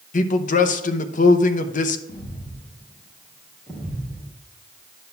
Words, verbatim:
People dressed in the clothing of this